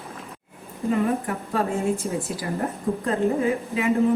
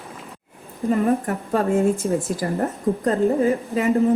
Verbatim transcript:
നമ്മൾ കപ്പ വേവിച്ച് വെച്ചിട്ടുണ്ട്. കുക്കറിൽ രണ്ട് മൂന്ന്